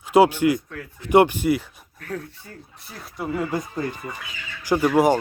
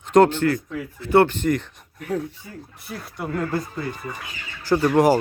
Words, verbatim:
Хто псих? Хто псих? Псих, хто в небезпеці. Що ти, бухгалтер?